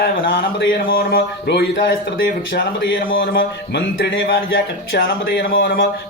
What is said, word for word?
वनानपतये नमो नमः रोहिताय स्त्रते वृक्षानपतये नमो नमः मंत्रिणे वाणिज्य कक्षानपतये नमो नमः